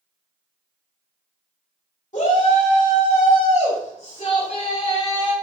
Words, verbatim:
(no speech)